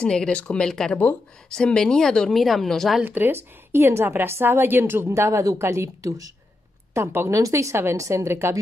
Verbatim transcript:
negres com el carbó, se'n venia a dormir amb nosaltres i ens abraçava i ens untava d'eucaliptus. Tampoc no ens deixava encendre cap